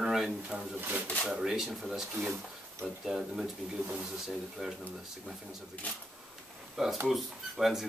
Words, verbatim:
turnaround in terms of the, the preparation for this game, but uh, the mood's been good, and as I say, the players know the significance of the game. Well, I suppose Wednesday